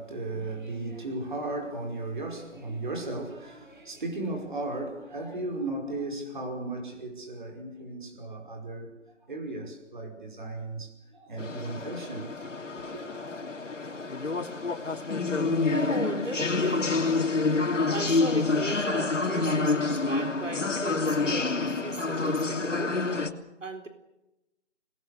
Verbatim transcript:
uh, be too hard on your yours on yourself. Speaking of art, have you noticed how much it's uh, influenced uh, other areas like designs and even fashion? You was podcast Jeżeli potrzebujesz wykonać dzisiejsze zarządzania bankowe, został zawieszony. Autobus